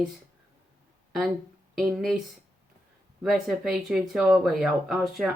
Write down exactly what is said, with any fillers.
and in this recipe tutorial I'll show